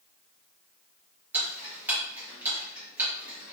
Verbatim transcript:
(no speech)